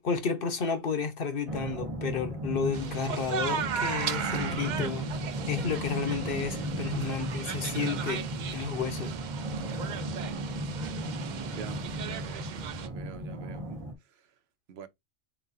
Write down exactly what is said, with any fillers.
Cualquier persona podría estar gritando, pero lo desgarrador que es el grito es lo que realmente es espeluznante, se siente en los huesos. Ya. Ya veo, ya veo. Bueno.